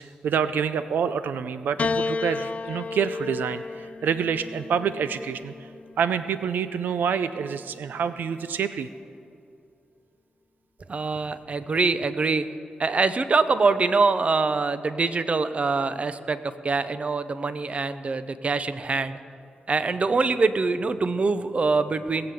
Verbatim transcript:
without giving up all autonomy, but it would require you know careful design, regulation, and public education. I mean, people need to know why it exists and how to use it safely. Uh, agree, agree. A- As you talk about, you know, uh, the digital uh, aspect of, ca- you know, the money and the, the cash in hand, a- and the only way to, you know, to move uh, between